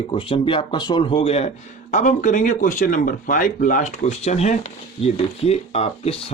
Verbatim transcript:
Question भी आपका solve हो गया है। अब हम करेंगे question number five, last question है। ये देखिए आपके